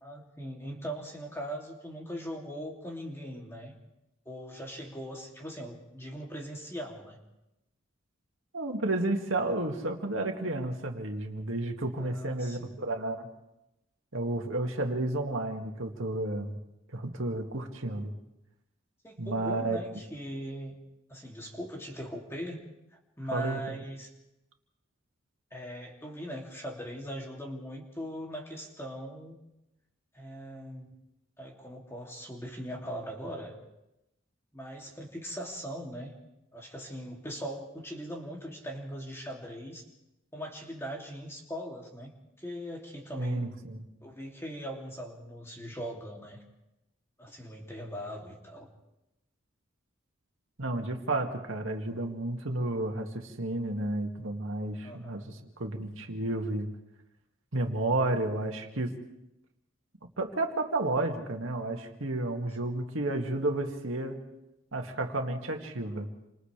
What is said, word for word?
Ah, sim. Então, assim, no caso, tu nunca jogou com ninguém, né? Ou já chegou, assim, tipo assim, eu digo no presencial, né? Não, presencial só quando eu era criança mesmo, desde que eu comecei a Ah, me sim. aventurar. É o, é o xadrez online que eu tô, que eu tô curtindo. Sim, o bom, né, Mas, que, assim, desculpa te interromper, falei, mas é, eu vi, né, que o xadrez ajuda muito na questão, é, aí como eu posso definir a palavra agora? Mas para fixação, né? Acho que assim, o pessoal utiliza muito de técnicas de xadrez como atividade em escolas, né? Porque aqui também sim, sim. eu vi que alguns alunos jogam, né? Assim, no intervalo e tal. Não, de fato, cara, ajuda muito no raciocínio, né, e tudo mais, Aham. raciocínio cognitivo e memória. Eu acho que até a própria lógica, né? Eu acho que é um jogo que ajuda você a ficar com a mente ativa.